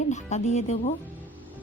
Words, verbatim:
ঢাকা দিয়ে দেব।